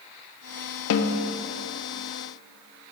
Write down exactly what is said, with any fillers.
(no speech)